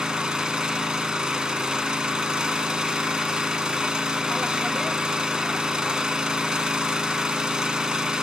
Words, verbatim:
(no speech)